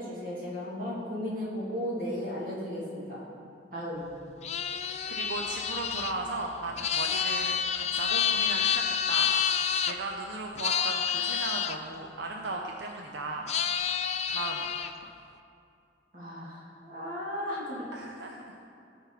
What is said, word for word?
주세요. 제가 한번 고민해보고 내일 알려드리겠습니다. 다음. 그리고 집으로 돌아와서 많은 머리를 감싸고 고민하기 시작했다. 내가 눈으로 보았던 그 세상은 너무 아름다웠기 때문이다. 다음. 아, 아,